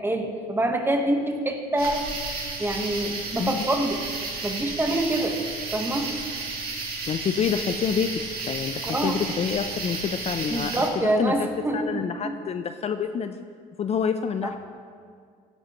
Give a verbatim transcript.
عادي، فمعنى كده إن أنتِ في حتة يعني بافضفض لِك، ما تجيش تعملي كده، فاهمة؟ ما أنتِ بتقولي دخّلتيها بيتِك، فيعني دخّلتيها بيتِك آه. هتعملي إيه أكتر من كده فعلًا؟ أ بالضبط، أفتكرت يعني إن مثلًا فكرة فعلًا إن حد ندخّله بيتنا دي المفروض هو يفهم إنها صح.